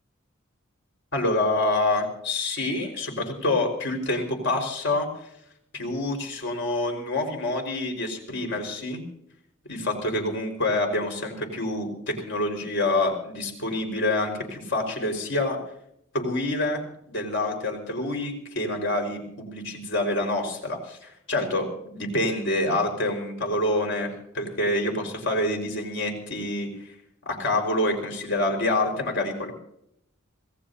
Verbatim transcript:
Allora, sì, soprattutto più il tempo passa, più ci sono nuovi modi di esprimersi. Il fatto che comunque abbiamo sempre più tecnologia disponibile, anche più facile sia fruire dell'arte altrui che magari pubblicizzare la nostra. Certo, dipende, arte è un parolone, perché io posso fare dei disegnetti a cavolo e considerarli arte, magari qual-